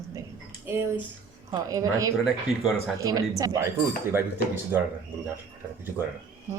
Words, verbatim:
এবার কি করে কিছু করে না